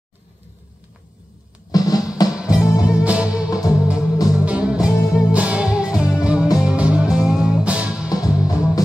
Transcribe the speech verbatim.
(no speech)